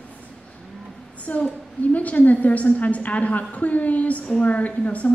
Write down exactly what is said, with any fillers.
So you mentioned that there are sometimes ad hoc queries, or you know, someone